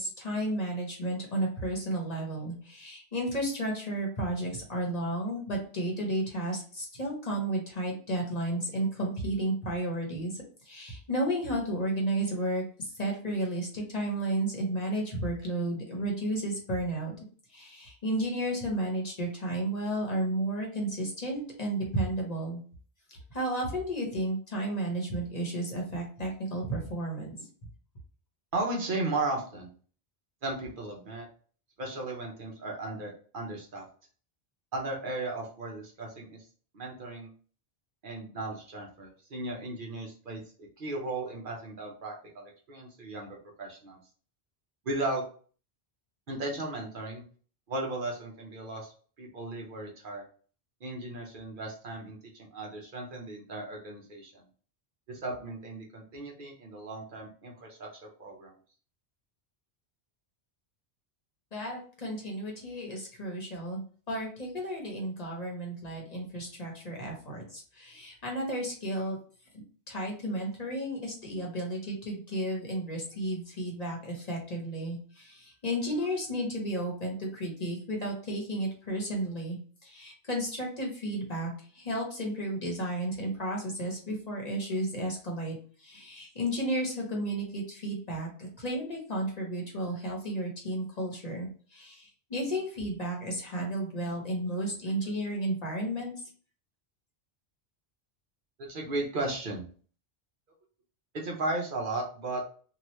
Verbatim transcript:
time management on a personal level. Infrastructure projects are long, but day to day tasks still come with tight deadlines and competing priorities. Knowing how to organize work, set realistic timelines, and manage workload reduces burnout. Engineers who manage their time well are more consistent and dependable. How often do you think time management issues affect technical performance? I would say more often than people admit, especially when teams are under understaffed. Another area of worth discussing is mentoring and knowledge transfer. Senior engineers plays a key role in passing down practical experience to younger professionals. Without intentional mentoring, valuable lessons can be lost. People leave or retire. Engineers who invest time in teaching others strengthen the entire organization. This helps maintain the continuity in the long-term infrastructure programs. That continuity is crucial, particularly in government led infrastructure efforts. Another skill tied to mentoring is the ability to give and receive feedback effectively. Engineers need to be open to critique without taking it personally. Constructive feedback helps improve designs and processes before issues escalate. Engineers who communicate feedback clearly contribute to a healthier team culture. Do you think feedback is handled well in most engineering environments? That's a great question. It varies a lot, but